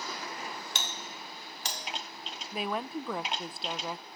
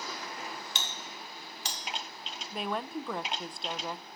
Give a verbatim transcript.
They went to breakfast directly.